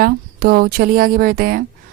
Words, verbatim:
तो चलिए आगे बढ़ते हैं।